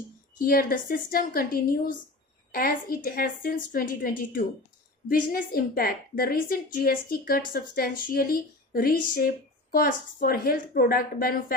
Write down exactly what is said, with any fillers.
Here the system continues as it has since twenty twenty-two. Business impact. The recent G S T cut substantially reshaped costs for health product manufacturers.